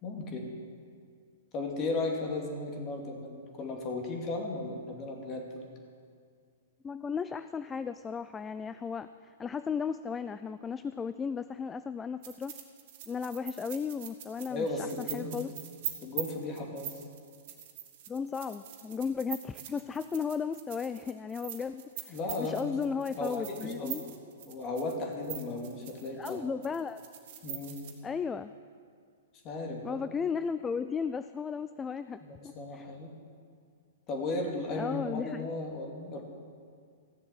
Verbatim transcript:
ممكن. طب انت ايه رايك في اداء الزمالك النهارده؟ كنا مفوتين فعلا ولا كنا بنلعب بجد؟ ما كناش احسن حاجه الصراحه، يعني هو انا حاسه ان ده مستوانا، احنا ما كناش مفوتين، بس احنا للاسف بقالنا فتره بنلعب وحش قوي ومستوانا ايوه مش بس احسن حاجه خالص. الجون، الجون فضيحه خالص. جون صعب، جون بجد بس حاسه ان هو ده مستواه يعني هو بجد لا مش لا قصده ان هو هو يفوت، اكيد مش فاهمني؟ قصده. هو عواد تحديدا ما- مش هتلاقي مش بتاع. قصده فعلا. مم. ايوه. مش عارف ما هو بقى. فاكرين ان احنا مفوتين بس هو ده مستوانا. ده مستوى حلو. طب وير الايمن اه دي الماضي ده حقيقة. ولا